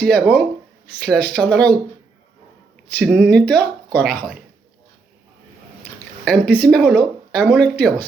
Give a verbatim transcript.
এবং শ্লেষ্মা দ্বারা চিহ্নিত করা হয়। এমফিসিমা হলো এমন একটি অবস্থা